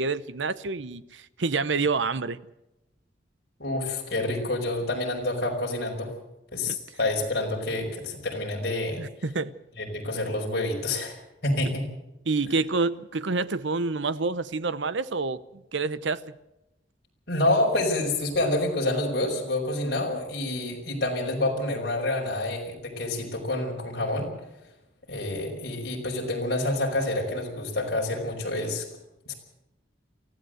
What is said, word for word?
del gimnasio y, y ya me dio hambre. Uf, qué rico. Yo también ando acá cocinando. Pues está esperando que, que se terminen de, de, de cocer los huevitos. ¿Y qué, co- qué cocinaste? ¿Fueron nomás huevos así normales o qué les echaste? No, pues estoy esperando que cozan los huevos, huevo cocinado. Y, y también les voy a poner una rebanada de, de quesito con, con jamón. Eh, y, y pues yo tengo una salsa casera que nos gusta acá hacer mucho. Es